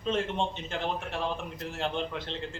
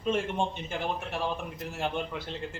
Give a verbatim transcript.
ഇഷ്ടമുള്ള കേൾക്കുമ്പോൾ എനിക്ക് അതേപോലത്തെ കഥാപാത്രം കിട്ടിയിരുന്നെങ്കിൽ അതുപോലെ പ്രശ്നത്തിലേക്ക് എത്തി